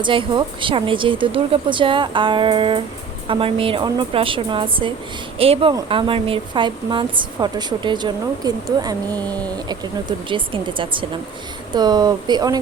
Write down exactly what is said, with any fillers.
যাই হোক, সামনে যেহেতু দুর্গাপূজা আর আমার মেয়ের অন্নপ্রাশনও আছে এবং আমার মেয়ের ফাইভ মান্থস ফটোশ্যুটের জন্য কিন্তু আমি একটা নতুন ড্রেস কিনতে চাচ্ছিলাম। তো অনেক